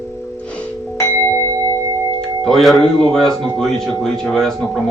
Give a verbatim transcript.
То ярило весну кличе, кличе весну, промовляє.